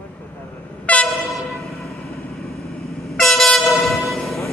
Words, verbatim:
(no speech)